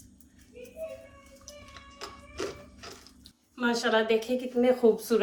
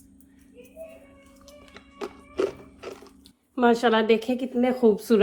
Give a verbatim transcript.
माशाल्लाह देखें कितने खूबसूरत